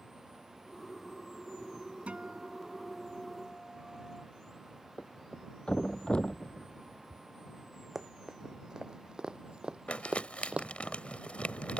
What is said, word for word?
(no speech)